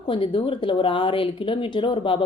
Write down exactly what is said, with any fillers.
கொஞ்சம் தூரத்தில் ஒரு ஆறு ஏழு கிலோமீட்டரில் ஒரு பாபா